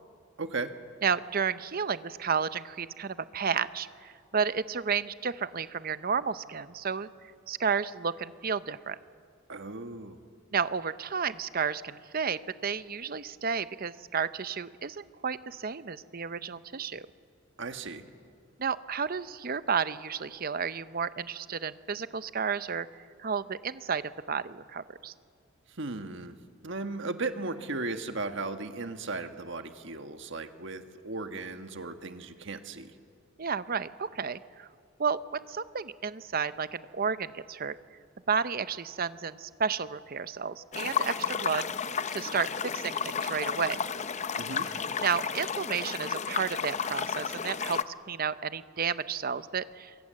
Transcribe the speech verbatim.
Okay. Now, during healing, this collagen creates kind of a patch, but it's arranged differently from your normal skin, so scars look and feel different. Oh. Now, over time, scars can fade, but they usually stay because scar tissue isn't quite the same as the original tissue. I see. Now, how does your body usually heal? Are you more interested in physical scars or how the inside of the body recovers? Hmm. I'm a bit more curious about how the inside of the body heals, like with organs or things you can't see. Yeah, right. Okay. Well, when something inside, like an organ, gets hurt, the body actually sends in special repair cells and extra blood to start fixing things right away. Hmm. Now, inflammation is a part of that process, and that helps clean out any damaged cells that